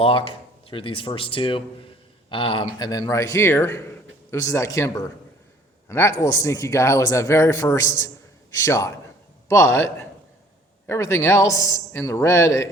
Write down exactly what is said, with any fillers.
block through these first two. Um, and then right here, this is that Kimber. And that little sneaky guy was that very first shot. But everything else in the red, it